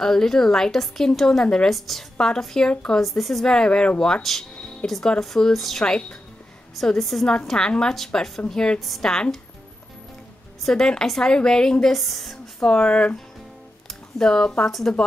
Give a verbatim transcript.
a little lighter skin tone than the rest part of here, because this is where I wear a watch. It has got a full stripe, so this is not tan much, but from here it's tanned. So then I started wearing this for the parts of the body